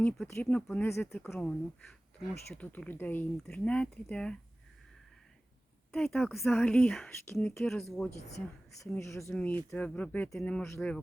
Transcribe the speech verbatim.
Мені потрібно понизити крону, тому що тут у людей інтернет йде. Та й так взагалі шкідники розводяться, самі ж розумієте, обробити неможливо.